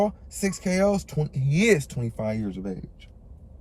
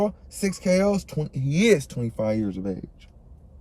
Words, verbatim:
six K Os, twenty, he is twenty-five years of age.